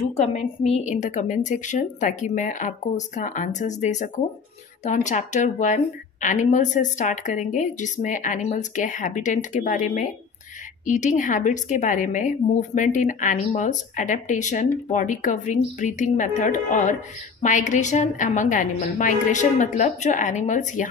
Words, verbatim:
Do comment me in the comment section ताकि मैं आपको उसका आंसर्स दे सकूं। तो हम चैप्टर वन एनिमल से स्टार्ट करेंगे, जिसमें एनिमल्स के हैबिटेट के बारे में, ईटिंग हैबिट्स के बारे में, movement in animals, adaptation, body covering, breathing method और माइग्रेशन अमंग एनिमल। माइग्रेशन मतलब जो एनिमल्स यहाँ